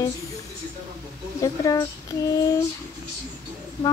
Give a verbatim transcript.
Yo creo que